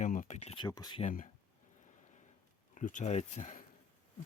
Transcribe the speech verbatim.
Схема підключив по схемі. Включається